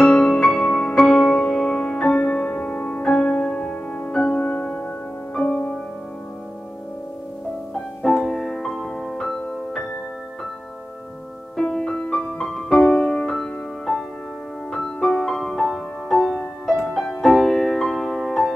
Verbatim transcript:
(no speech)